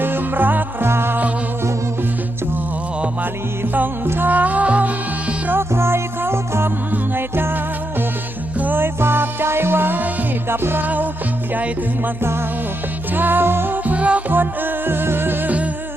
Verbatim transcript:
ลืมรักเราช่อมาลีต้องช้ำเพราะใครเขาทำให้เจ้าเคยฝากใจไว้กับเราใจถึงมาเศร้าเช้าเพราะคนอื่น